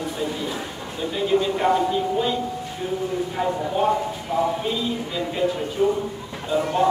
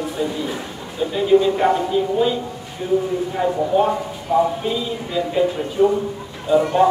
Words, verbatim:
ស្ដីទីដូចនេះយើងមានកម្មវិធីមួយគឺថ្ងៃប្រវត្តិដល់ពីមានកិច្ចប្រជុំរបស់